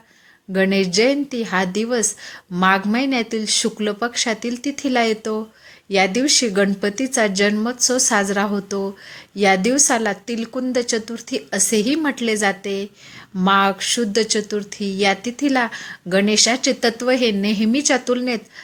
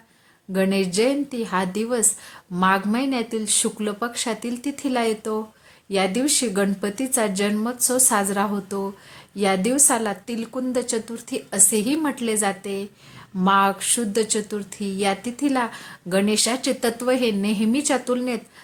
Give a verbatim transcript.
गणेश जयंती हा दिवस माघ महिन्यातील शुक्ल पक्षातील तिथीला येतो. या दिवशी गणपतीचा जन्मोत्सव साजरा होतो. या दिवसाला तिलकुंद चतुर्थी असेही म्हटले जाते. माघ शुद्ध चतुर्थी या तिथीला गणेशाचे तत्व हे नेहमीच्या तुलनेत